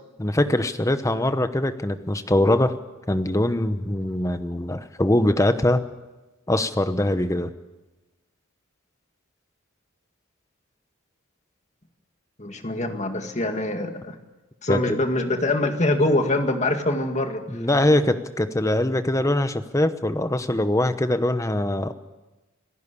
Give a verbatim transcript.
انا فاكر اشتريتها مرة كده، كانت مستوردة، كان لون الحبوب بتاعتها اصفر ذهبي كده. مش مجمع بس يعني، بس أنا مش كانت ب- مش بتأمل فيها جوه، فاهم؟ ببقى عارفها من بره. لا، هي كانت كانت العلبة كده لونها شفاف، والأقراص اللي جواها كده لونها